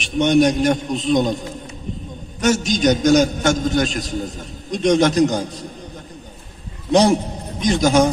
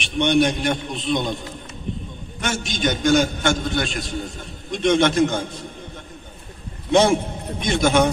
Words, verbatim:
İctimai nəqliyyat pulsuz olacaq və digər belə tədbirlər keçiriləcək. Bu dövlətin qayğısı. Mən bir daha